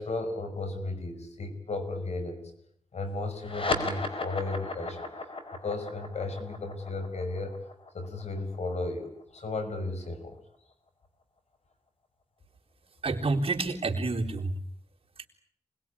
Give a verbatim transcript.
explore all possibilities, seek proper guidance, and most importantly, follow your passion. Because when passion becomes your career, success will follow you. So, what do you say more? I completely agree with you.